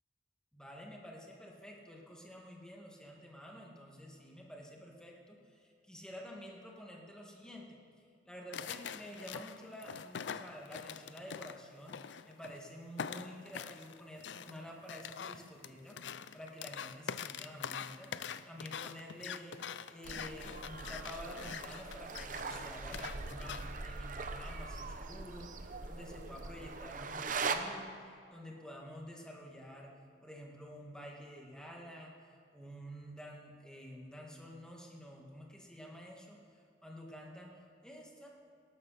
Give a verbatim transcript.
Vale, me parece perfecto. Él cocina muy bien, lo sé de antemano, entonces sí, me parece perfecto. Quisiera también proponerte lo siguiente. La verdad es que me llama mucho la, o sea, la atención la decoración. Me parece muy creativo poner una lámpara de esa discoteca para que la gente se sienta bonita. También ponerle eh, un tapado a la ventana para que se haga una más oscuro, donde se pueda proyectar un donde podamos desarrollar, por ejemplo, un baile de gala, un, dan, eh, un danzón, no, sino, ¿cómo es que se llama eso? Cuando cantan, esta